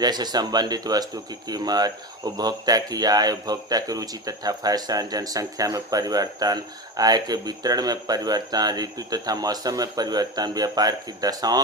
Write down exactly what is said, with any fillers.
जैसे संबंधित वस्तु की कीमत, उपभोक्ता की आय, उपभोक्ता की रुचि तथा फैशन, जनसंख्या में परिवर्तन, आय के वितरण में परिवर्तन, ऋतु तथा मौसम में परिवर्तन, व्यापार की दशाओं